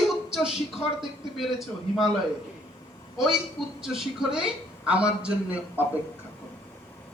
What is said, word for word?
উচ্চ শিখর দেখতে পেরেছো হিমালয়ে, ওই উচ্চ শিখরে আমার জন্য অপেক্ষা।